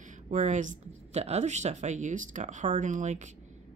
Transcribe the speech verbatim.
Whereas the other stuff I used got hard in like